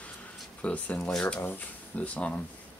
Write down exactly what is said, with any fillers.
Put a thin layer of this on them.